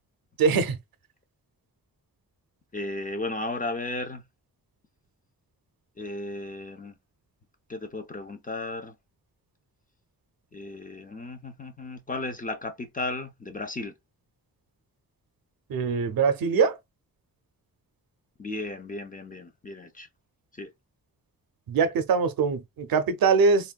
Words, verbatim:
Sí. Eh, bueno, ahora a ver, eh, ¿qué te puedo preguntar? Eh, ¿cuál es la capital de Brasil? Eh, Brasilia, Bien, bien, bien, bien, bien hecho. Sí, ya que estamos con capitales,